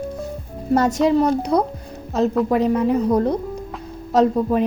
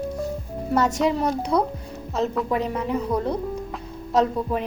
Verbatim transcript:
মাছের মধ্যে অল্প পরিমাণে হলুদ, অল্প পরিমাণে